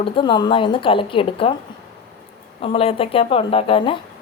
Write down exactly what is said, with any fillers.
കൊടുത്ത് നന്നായി ഒന്ന് കലക്കിയെടുക്കാം. നമ്മൾ ഏത്തയ്ക്കാപ്പം ഉണ്ടാക്കാൻ